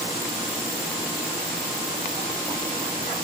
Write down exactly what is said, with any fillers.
(no speech)